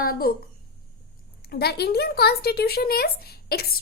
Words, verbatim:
uh, book. The Indian Constitution is extremely